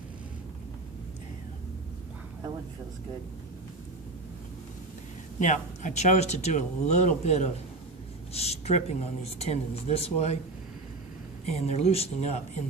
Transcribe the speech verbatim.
Wow, that one feels good. Now, I chose to do a little bit of stripping on these tendons this way, and they're loosening up in